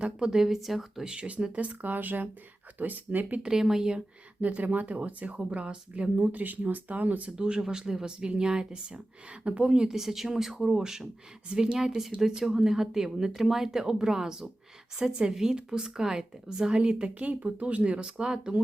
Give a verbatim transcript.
так подивиться, хтось щось не те скаже, хтось не підтримає, не тримати оцих образ. Для внутрішнього стану це дуже важливо. Звільняйтеся, наповнюйтеся чимось хорошим, звільняйтесь від цього негативу, не тримайте образу. Все це відпускайте. Взагалі такий потужний розклад, тому